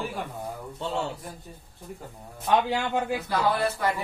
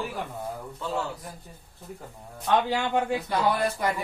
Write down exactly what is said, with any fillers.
आप यहाँ पर देखिए